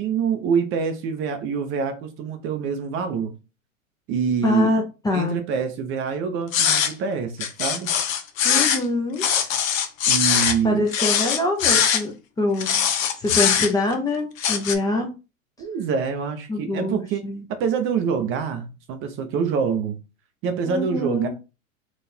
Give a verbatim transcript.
o I P S e o I V A, e o V A costumam ter o mesmo valor. E ah, tá. entre I P S e o V A eu gosto mais de I P S, sabe? Uhum. E... Parecia melhor mesmo pro se considerar, né? O V A. Pois é, eu acho que... Eu é porque, apesar de eu jogar, sou uma pessoa que eu jogo. E apesar uhum. de eu jogar,